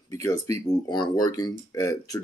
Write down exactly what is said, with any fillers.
because people aren't working at traditional